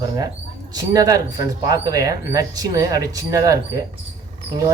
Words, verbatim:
பாருங்கள் சின்னதாக இருக்குது ஃப்ரெண்ட்ஸ், பார்க்கவே நச்சுன்னு அப்படியே சின்னதாக இருக்குது. இங்கே